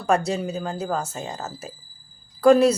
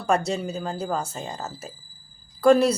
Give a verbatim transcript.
పద్దెనిమిది మంది పాస్ అయ్యారు అంతే. కొన్ని